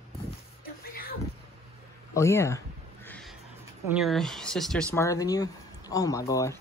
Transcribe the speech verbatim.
Oh yeah. When your sister's smarter than you? Oh my god.